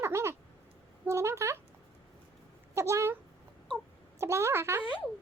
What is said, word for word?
บอกแม่หน่อยมีอะไรบ้างคะจบยังจบแล้วเหรอคะ